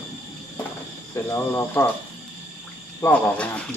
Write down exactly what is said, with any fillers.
เสร็จแล้วเราก็ลอกออกนะครับ